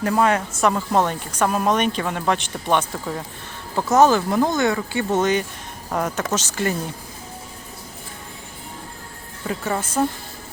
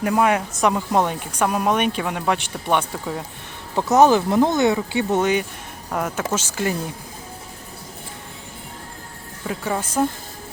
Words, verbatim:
Немає самих маленьких. Саме маленькі, вони, бачите, пластикові. Поклали, в минулі роки були е, також скляні. Прикраса.